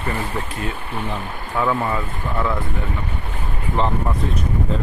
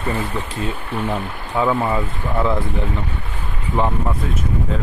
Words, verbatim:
Akdeniz'deki bulunan tarım arazileriinin sulanması için